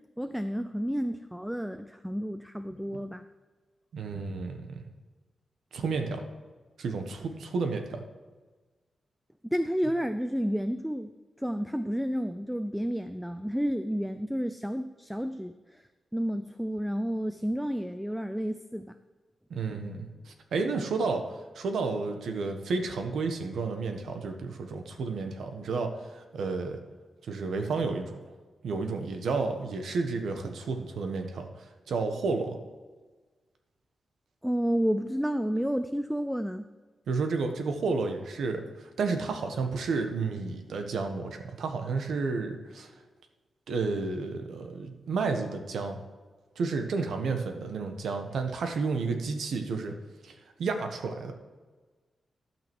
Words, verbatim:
我感觉和面条的长度差不多吧。嗯，粗面条是一种粗粗的面条。但它有点就是圆柱状，它不是那种就是扁扁的，它是圆，就是小小指那么粗，然后形状也有点类似吧。嗯，哎，那说到说到这个非常规形状的面条，就是比如说这种粗的面条，你知道，呃，就是潍坊有一种有一种也叫也是这个很粗很粗的面条，叫霍洛。哦，我不知道，我没有听说过呢。比如说这个这个霍洛也是，但是它好像不是米的浆磨成的，它好像是呃麦子的浆，就是正常面粉的那种浆，但它是用一个机器就是压出来的。